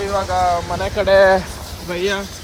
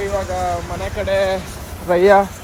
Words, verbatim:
ಇವಾಗ ಮನೆ ಕಡೆ ರಯ್ಯ